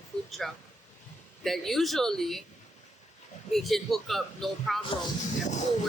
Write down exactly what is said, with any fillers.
food truck that usually we can hook up no problem and pull